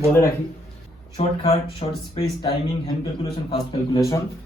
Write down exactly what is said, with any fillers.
বলে রাখি shortcut, short space, timing, hand calculation, fast calculation